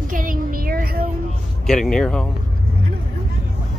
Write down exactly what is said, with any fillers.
Getting near home. Getting near home?